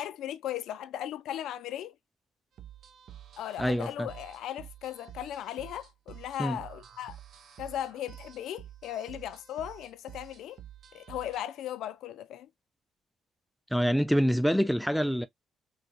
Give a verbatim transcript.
عارف ميري كويس، لو حد قال له اتكلم عن ميري، اه لو حد ايوه قال له فاهم. عارف كذا اتكلم عليها، قول لها امم قول لها كذا، هي بتحب ايه، هي ايه اللي بيعصبها، هي نفسها تعمل ايه، هو يبقى عارف يجاوب على كل ده، فاهم. اه يعني انت بالنسبه لك الحاجه اللي